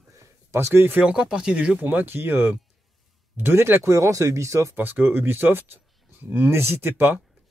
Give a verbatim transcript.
Parce qu'il fait encore partie des jeux pour moi qui euh, donnaient de la cohérence à Ubisoft. Parce que Ubisoft, n'hésitez pas